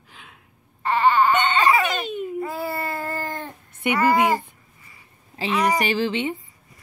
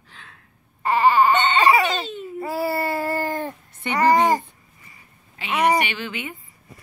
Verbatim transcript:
Say boobies. Are you going to say boobies?